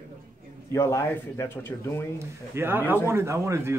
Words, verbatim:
your life, that's what you're doing? Yeah, I, I wanted I wanted to do